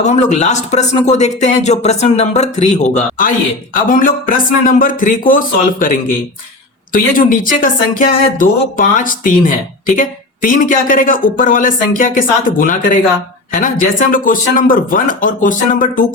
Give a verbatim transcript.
अब हम लोग लास्ट प्रश्न को देखते हैं जो प्रश्न नंबर थ्री होगा। आइए अब हम लोग प्रश्न नंबर थ्री को सॉल्व करेंगे। तो ये जो नीचे का संख्या है दो पांच तीन है, ठीक है। तीन क्या करेगा, ऊपर वाले संख्या के साथ गुना करेगा, है ना। जैसे हम लोग क्वेश्चन नंबर वन और क्वेश्चन नंबर टू